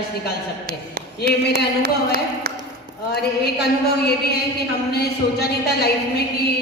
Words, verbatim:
निकाल सकते हैं। ये मेरा अनुभव है और एक अनुभव ये भी है कि हमने सोचा नहीं था लाइफ में कि